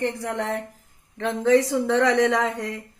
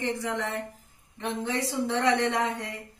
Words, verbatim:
Cake झालाय, रंगही सुंदर आलेला आहे.